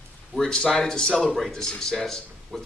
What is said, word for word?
We're excited to celebrate this success